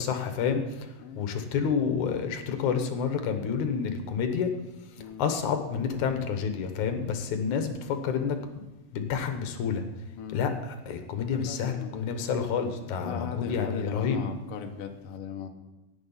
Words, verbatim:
صح فاهم. وشفت له شفت له كواليسه مره كان بيقول ان الكوميديا اصعب من ان انت تعمل تراجيديا فاهم. بس الناس بتفكر انك بتضحك بسهوله، لا الكوميديا مش سهله، الكوميديا مش سهله خالص، ده لا عادل مجهود يعني عادل إمام رهيب. عبقري بجد عادل إمام.